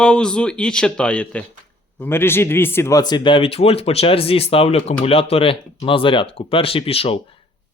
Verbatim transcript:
паузу і читаєте. В мережі двісті двадцять дев'ять вольт, по черзі ставлю акумулятори на зарядку. Перший пішов.